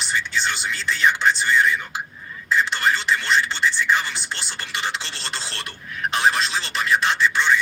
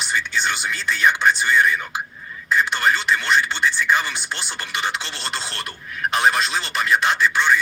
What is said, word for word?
світ і зрозуміти, як працює ринок. Криптовалюти можуть бути цікавим способом додаткового доходу, але важливо пам'ятати про ризик.